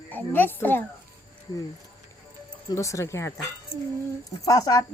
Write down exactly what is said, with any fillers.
दुसरं दुसरं घ्या आता पाच आठ